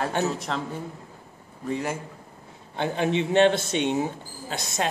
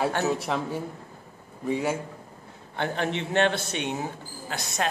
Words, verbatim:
outdoor and, champion relay. And, and you've never seen a set